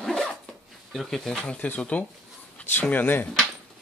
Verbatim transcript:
이렇게 된 상태에서도 측면에